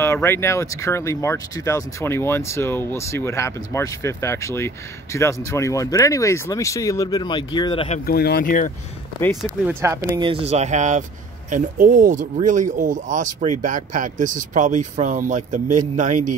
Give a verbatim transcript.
Uh, right now it's currently March two thousand twenty-one, so we'll see what happens. March fifth actually, two thousand twenty-one. But anyways, let me show you a little bit of my gear that I have going on here. Basically what's happening is, is I have an old, really old Osprey backpack. This is probably from like the mid nineties.